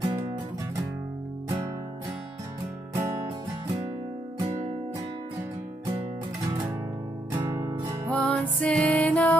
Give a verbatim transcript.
Once in a